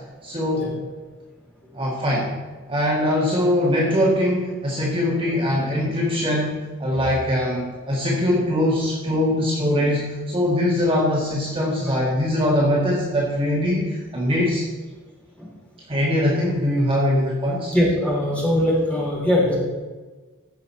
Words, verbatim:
So, uh, fine. And also networking, uh, security, and encryption, uh, like um, a secure closed cloud storage. So these are all the systems. Uh, these are all the methods that really uh, needs. Any other thing? Do you have any other points? Yeah. Uh, so like uh, yeah,